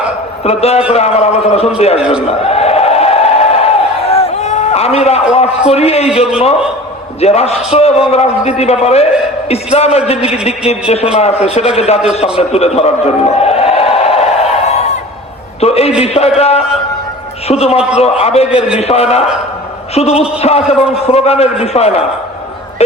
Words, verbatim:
তাহলে দয়া করে আমার আলোচনা শুনতে আসবেন না। আমি ওয়াজ করি এই জন্য যে রাষ্ট্র এবং রাজনীতি ব্যাপারে ইসলামের যে দিক নির্দেশনা আছে সেটাকে জাতির সামনে তুলে ধরার জন্য। তো এই বিষয়টা শুধুমাত্র আবেগের বিষয় না, শুধু উচ্ছ্বাস এবং স্লোগানের বিষয় না।